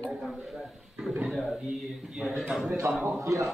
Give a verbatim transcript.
第第第。